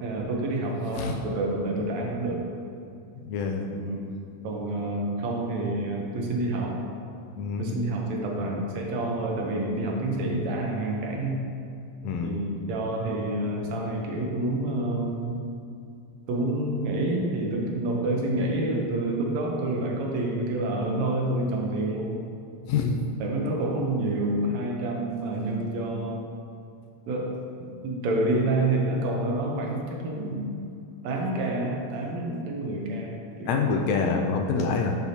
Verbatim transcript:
Ờ, tôi cứ đi học thôi, từ từ từ từ tôi rải cũng được. Ghê. Ừ. Còn ờ, không thì ờ, tôi xin đi học. Tôi Ừ. xin đi học thì tập đoàn sẽ cho thôi, tại vì đi học tiến sĩ chả ai ngăn cản hết. Ừ. Thì cho thì ờ, sau này kiểu tôi muốn ờ, tôi muốn nghỉ thì tôi nộp đơn xin nghỉ, rồi từ lúc đó tôi lại có tiền, tôi kêu là ờ thôi tôi trồng tiền luôn. Tại lúc đó cũng không nhiều, hai trăm mà nhân cho, trừ đi ra thì nó còn đâu đó khoảng chắc tám k á, tám đến đến mười k kiểu tám vậy. mươi k mà không tính lãi hả?